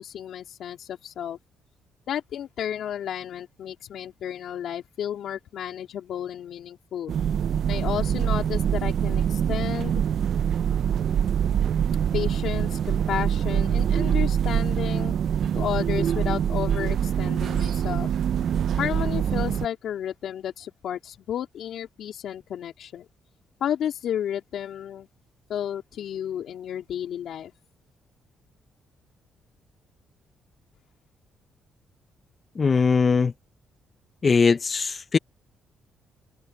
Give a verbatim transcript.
losing my sense of self. That internal alignment makes my internal life feel more manageable and meaningful. And I also notice that I can extend patience, compassion, and understanding to others without overextending myself. Harmony feels like a rhythm that supports both inner peace and connection. How does the rhythm feel to you in your daily life? Mm, it's